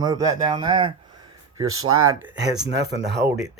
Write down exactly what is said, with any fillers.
Move that down there. Your slide has nothing to hold it.